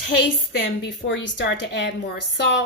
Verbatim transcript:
taste them before you start to add more salt.